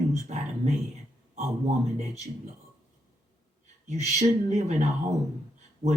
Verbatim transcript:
used by the man or woman that you love. You shouldn't live in a home where